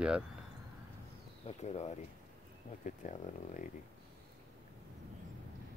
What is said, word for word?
Yet. Look at Audie. Look at that little lady.